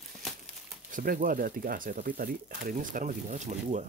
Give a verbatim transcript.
Sebenarnya gue ada tiga aset, tapi tadi hari ini sekarang lagi nyala cuma dua.